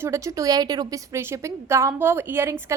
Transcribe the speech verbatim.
చూడొచ్చు. Two eighty rupees free shipping. గాంబో ear rings